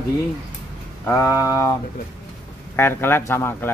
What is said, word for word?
di uh, air kelep sama kelep.